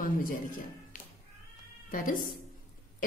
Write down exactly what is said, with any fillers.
എന്ന് വിചാരിക്കുക. That is